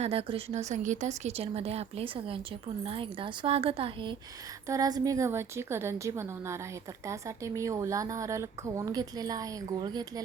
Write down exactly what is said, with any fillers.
राधाकृष्ण संगीतास किचनमध्ये आपले सगळ्यांचे पुन्हा एकदा स्वागत आहे। तर आज मी गव्हाची करंजी बनवणार आहे। तर त्यासाठी मी ओला नारळ खवून घेतलेला आहे, गूळ घेतलेला